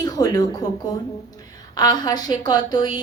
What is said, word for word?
হলো খোকন, আহা সে কতই